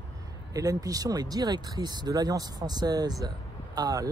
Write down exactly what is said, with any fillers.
Hélène Pichon est directrice de l'Alliance française à